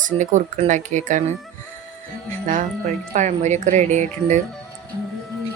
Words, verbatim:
ഓട്സിൻ്റെ കുറുക്കുണ്ടാക്കിയേക്കാണ്. ഇതാ പഴംപൊരിയൊക്കെ റെഡി ആയിട്ടുണ്ട്.